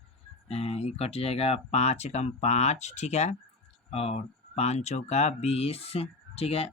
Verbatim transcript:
ये कट जाएगा पाँच कम पाँच, ठीक है, और पाँच चौका बीस, ठीक है,